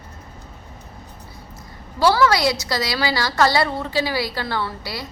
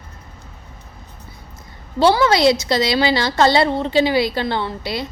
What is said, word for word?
బొమ్మ వేయచ్చు కదా, ఏమైనా కలర్ ఊరికనే వేయకుండా ఉంటే.